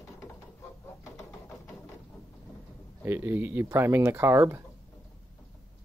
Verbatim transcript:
Are you priming the carb?